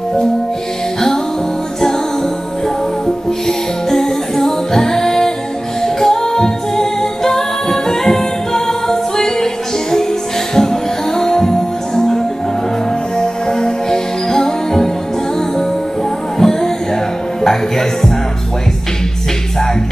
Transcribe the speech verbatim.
Hold on, there's no better golden the rainbows we chase, but we hold on, hold on. Yeah, I guess time's wasted. TikTok.